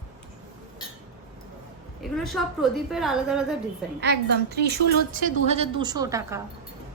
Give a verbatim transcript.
এগুলো সব প্রদীপের আলাদা আলাদা ডিজাইন। একদম ত্রিশূল হচ্ছে দু হাজার দুশো টাকা,